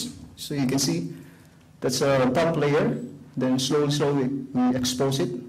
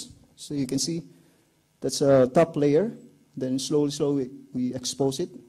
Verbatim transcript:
So you can see that's a top layer. Then slowly, slowly we expose it.